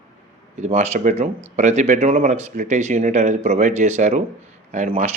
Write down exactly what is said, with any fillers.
ఇది master bedroom. ప్రతి బెడ్రూమ్లో మనకు స్ప్లిట్ ఏసీ యూనిట్ అనేది ప్రొవైడ్ చేశారు. And master